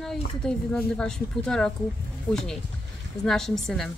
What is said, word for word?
No i tutaj wylądowaliśmy półtora roku później z naszym synem.